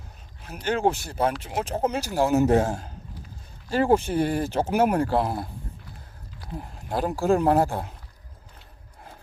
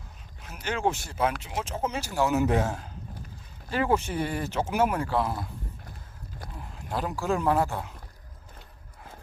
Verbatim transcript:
한 일곱 시 반 좀 조금 일찍 나오는데 일곱 시 조금 넘으니까 나름 걸을 만하다.